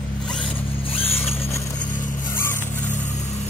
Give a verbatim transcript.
(no speech)